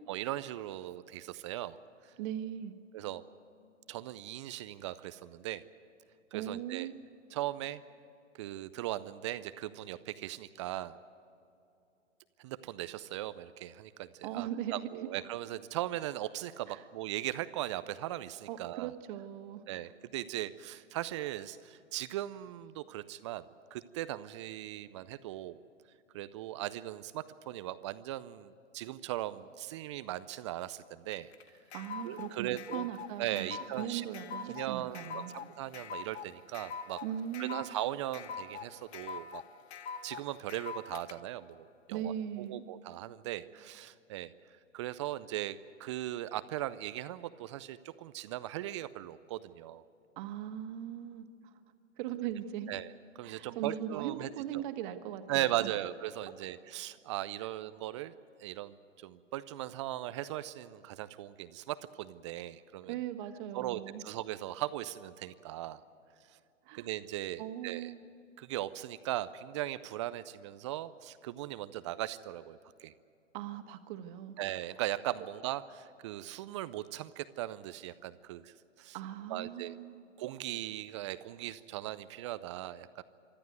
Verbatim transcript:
뭐 이런 식으로 돼 있었어요. 네. 그래서 저는 이 인실인가 그랬었는데 그래서 어. 인제 처음에 그 들어왔는데 이제 그분이 옆에 계시니까 "핸드폰 내셨어요?" 막 이렇게 하니까 인제 어 "아 냈다."고 네. 예 그러면서 이제 처음에는 없으니까 막 뭐 얘기를 할 거 아니에요 앞에 사람이 어 있으니까. 그렇죠. 예. 근데 이제 사실 지금도 그렇지만 그때 당시만 해도 그래도 아직은 스마트폰이 막 완전 지금처럼 쓰임이 많지는 않았을 텐데 아 그 그렇군요. 그래도 이천 아까 예 십구 년도라고 이천십이 년 막 하셨으니까요. 삼사 년 막 이럴 때니까 막 그래도 한 음. 사오 년 되긴 했어도 막 지금은 별의별 거 다 하잖아요. 뭐 영화도 보고 네. 뭐 다 하는데 예 그래서 인제 그 앞에랑 얘기하는 것도 사실 쪼끔 지나면 할 얘기가 별로 없거든요. 아. 그러면 인제 네. 그럼 이제 좀 점점 더 핸드폰 뻘쭘해지죠. 생각이 날 것 네 같아요. 맞아요. 그래서 인제 아 이런 거를 이런 좀 뻘쭘한 상황을 해소할 수 있는 가장 좋은 게 이제 스마트폰인데 그러면 예 서로 이제 맞아요. 구석에서 하고 있으면 되니까. 근데 인제 네 어. 그게 없으니까 굉장히 불안해지면서 그분이 먼저 나가시더라고요 밖에. 아 밖으로요? 예. 그러니까 약간 뭔가 그 숨을 못 참겠다는 듯이 약간 그 뭔가 이제 아. "공기가 예 공기 전환이 필요하다." 약간